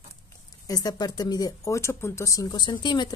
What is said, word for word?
Esta parte mide ocho punto cinco centímetros.